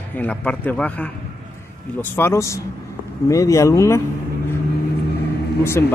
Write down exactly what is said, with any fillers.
en la parte baja y los faros media luna lucen